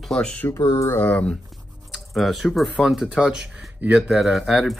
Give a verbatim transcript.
plush, super, um, uh, super fun to touch. You get that uh, added